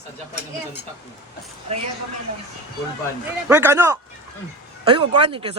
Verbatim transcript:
Sa Japan na magantak mo. Raya pa may lang. Full band. Uy, kano? Ay, wag ko anin kaysa